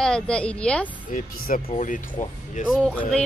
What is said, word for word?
هذا إلياس. Et puis ça pour les trois.